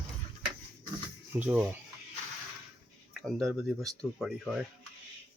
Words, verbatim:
જો અંદર બધી વસ્તુ પડી હોય